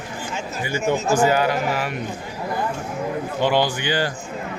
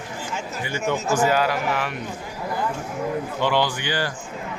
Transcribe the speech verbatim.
ellik to'qqiz yarimdan xo'roziga